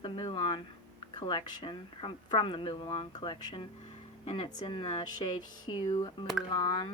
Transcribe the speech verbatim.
the Mulan collection, from, from the Mulan collection, and it's in the shade Hue Mulan.